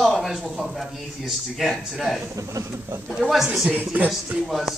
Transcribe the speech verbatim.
Oh, I might as well talk about the atheists again today. There was this atheist. He was